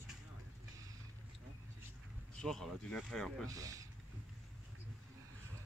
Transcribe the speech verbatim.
说好了，今天太阳会出来。